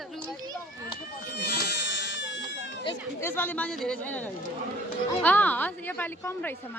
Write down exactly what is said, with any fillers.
यसपालि मान्छे धेरै छैन रहेछ। अँ यसपालि कम रहेछ।